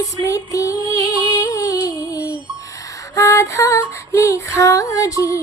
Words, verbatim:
स्मृति आधा लिखा जी।